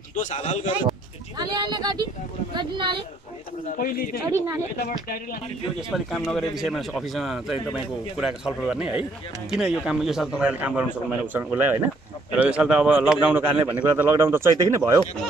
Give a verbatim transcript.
दोष हालाल गरेर नाले आले गाडी गाडी नाले पहिले गाडी नाले यो यसपालि काम नगरे विषयमा अफिसमा चाहिँ तपाईको कुरा छलफल गर्ने है किन यो काम यो साल तपाईले काम गर्न सक्नु मैले उसलाई हैन र यो साल त अब लकडाउनको कारणले भन्ने कुरा त लकडाउन त चैतदेखि नै भयो